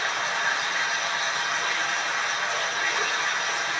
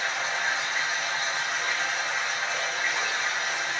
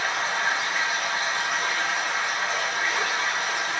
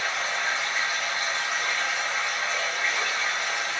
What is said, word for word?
(no speech)